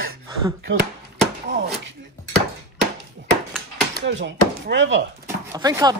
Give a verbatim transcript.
Oh, it goes on forever. I think I'd